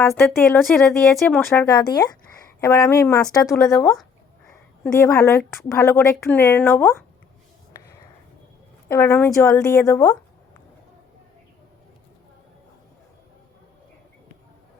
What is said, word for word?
ভাজতে তেলও ছেড়ে দিয়েছে মশলার গা দিয়ে। এবার আমি এই মাছটা তুলে দেব, দিয়ে ভালো একটু ভালো করে একটু নেড়ে নেব। এবার আমি জল দিয়ে দেবো।